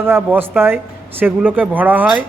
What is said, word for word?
বস্তায় সেগুলোকে ভরা হয়।